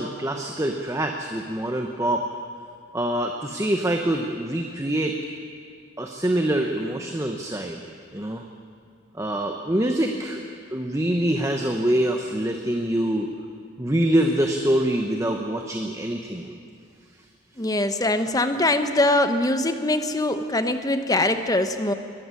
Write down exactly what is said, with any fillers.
classical tracks with modern pop uh, to see if I could recreate a similar emotional side, you know. Uh, music really has a way of letting you relive the story without watching anything. Yes, and sometimes the music makes you connect with characters more.